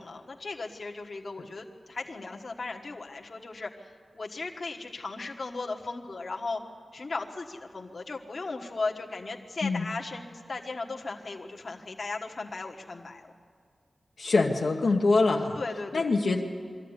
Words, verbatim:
了。那这个其实就是一个我觉得还挺良性的发展。对我来说，就是我其实可以去尝试更多的风格，然后寻找自己的风格，就是不用说，就感觉现在大家身大街上都穿黑，我就穿黑；大家都穿白，我就穿白了。选择更多了哈。对对对。那你觉得